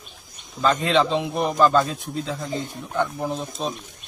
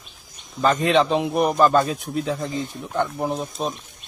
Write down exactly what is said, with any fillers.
বাঘের আতঙ্ক বা বাঘের ছবি দেখা গিয়েছিল, তার বন দপ্তর